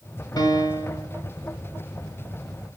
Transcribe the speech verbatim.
(no speech)